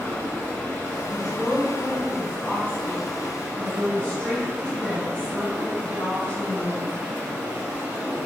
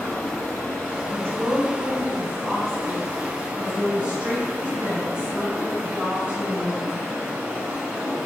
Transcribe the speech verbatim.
The